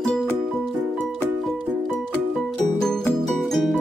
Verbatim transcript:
(no speech)